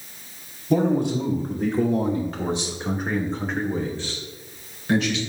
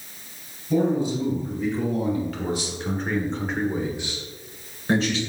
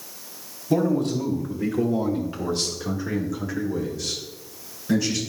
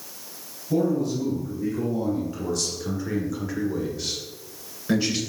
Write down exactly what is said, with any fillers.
Lorna was moved with equal longing towards the country and country ways, and she